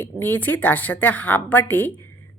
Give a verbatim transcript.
নিয়েছি, তার সাথে হাফ বাটি